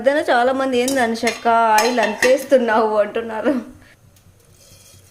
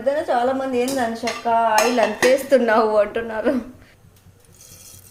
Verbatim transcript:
అదన చాలా మంది ఏంది అనుషక్క ఆయిల్ అంతేస్తున్నావు అంటున్నారు.